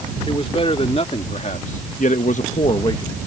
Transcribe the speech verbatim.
It was better than nothing, perhaps. Yet it was a poor awakening.